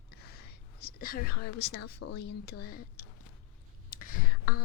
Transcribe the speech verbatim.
Her heart was not fully into it. Um,